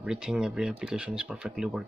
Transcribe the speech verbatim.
everything, every application is perfectly working.